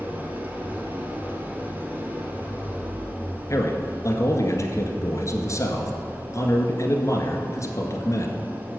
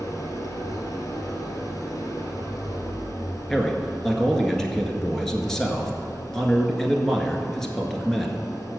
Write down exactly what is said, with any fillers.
Harry, like all the educated boys of the South, honored and admired his public men.